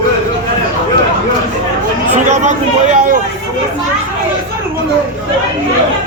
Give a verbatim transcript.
Suga makumbo yayo.